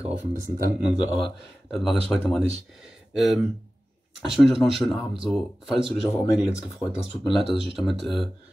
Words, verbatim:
kaufen, ein bisschen danken und so, aber das mache ich heute mal nicht. Ähm, ich wünsche euch noch einen schönen Abend. So, falls du dich auf Omegle jetzt gefreut hast, tut mir leid, dass ich dich damit äh,